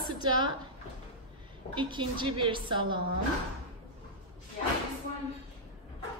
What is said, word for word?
Burası ikinci bir salon.